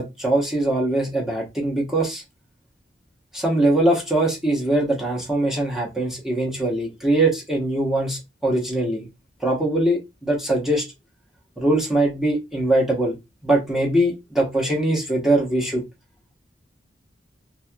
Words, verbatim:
choice is always a bad thing because some level of choice is where the transformation happens eventually, creates a new ones originally. Probably that suggests rules might be inevitable, but maybe the question is whether we should